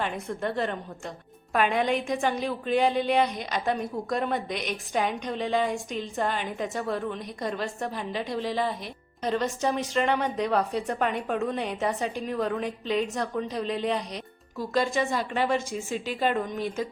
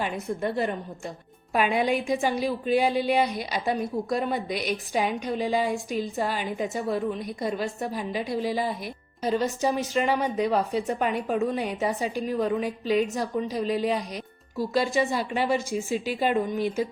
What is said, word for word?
पाणी सुद्धा गरम होतं। पाण्याला इथे चांगली उकळी आलेली आहे। आता मी कुकरमध्ये एक स्टँड ठेवलेला आहे स्टीलचा आणि त्याच्यावरून हे खरवसचं भांडं ठेवलेलं आहे। खरवसच्या मिश्रणामध्ये वाफेचं पाणी पडू नये त्यासाठी मी वरून एक प्लेट झाकून ठेवलेली आहे। कुकरच्या झाकणावरची सिटी काढून मी इथे